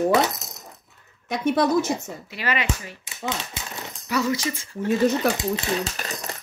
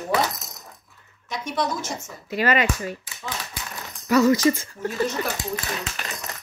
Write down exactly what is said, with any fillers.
О, так не получится. Переворачивай. О, получится. Мне даже так получилось.